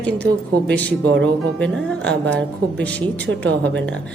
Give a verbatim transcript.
কিন্তু খুব বেশি বড় হবে না, আবার খুব বেশি ছোট হবে না।